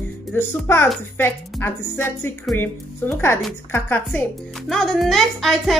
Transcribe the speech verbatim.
It's a super anti-antiseptic cream. So look at it, Kakatin. Now the next item